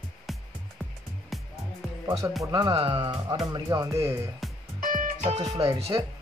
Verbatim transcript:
Password போட்டால் நான் ஆட்டோமேட்டிக்காக வந்து சக்ஸஸ்ஃபுல் ஆகிடுச்சு.